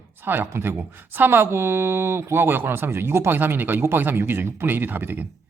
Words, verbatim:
사 약분되고 삼하고 구하고 약분하면 삼이죠. 이 곱하기 삼이니까 이 곱하기 삼이 육이죠. 육분의 일이 답이 되겠네.